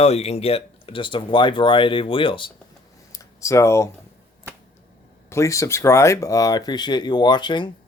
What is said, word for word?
You can get just a wide variety of wheels. So please subscribe. Uh, I appreciate you watching.